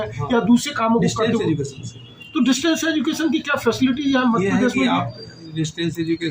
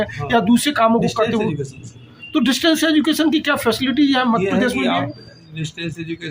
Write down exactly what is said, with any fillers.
या दूसरे कामों को करते हुए, तो डिस्टेंस एजुकेशन की क्या फैसिलिटी है मध्य प्रदेश में? Distance education